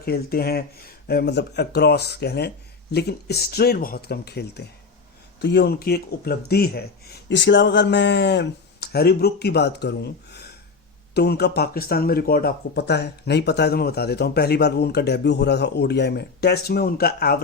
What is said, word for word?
खेलते हैं, मतलब अक्रॉस कह लें, लेकिन स्ट्रेट बहुत कम खेलते हैं। तो ये उनकी एक उपलब्धि है। इसके अलावा अगर मैं हैरी ब्रूक की बात करूं तो उनका पाकिस्तान में रिकॉर्ड आपको पता है, नहीं पता है तो मैं बता देता हूं। पहली बार वो उनका डेब्यू हो रहा था ओडीआई में, टेस्ट में उनका एवरेज